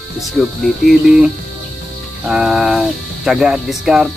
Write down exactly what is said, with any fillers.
Scoop D T V, uh, Tiyaga at Diskarte,